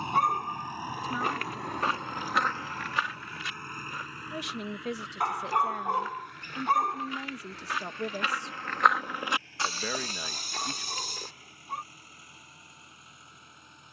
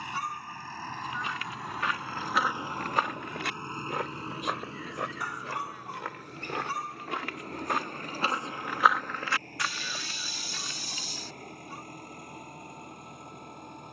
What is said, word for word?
Motioning the visitor to sit down, and beckoning Maisie to stop with us. Very nice.